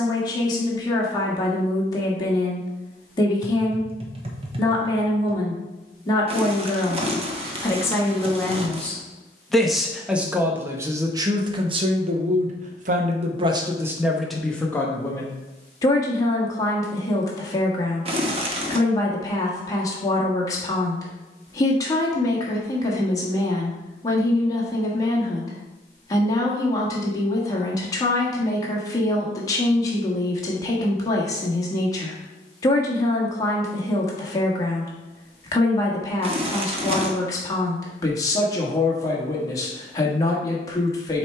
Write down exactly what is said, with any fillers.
way chastened and purified by the mood they had been in. They became not man and woman, not boy and girl, but exciting little animals. This, as God lives, is the truth concerning the wound found in the breast of this never-to-be-forgotten woman. George and Helen climbed the hill to the fairground, coming by the path past Waterworks Pond. He had tried to make her think of him as a man when he knew nothing of manhood, and now he wanted to be with her and to try to make her feel the change he believed had taken place in his nature. George and Helen climbed the hill to the fairground, coming by the path past Waterworks Pond. But such a horrified witness had not yet proved fatal.